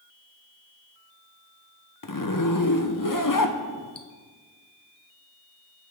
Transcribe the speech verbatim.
(no speech)